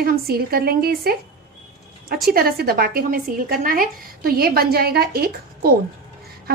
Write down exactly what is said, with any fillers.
हम सील कर लेंगे इसे, अच्छी तरह से दबा के हमें सील करना है। तो ये बन जाएगा एक कोन।